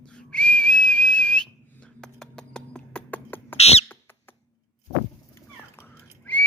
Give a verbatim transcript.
(no speech)